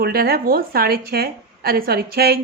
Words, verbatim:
shoulder है वो साढ़े छः अरे सॉरी छः इंच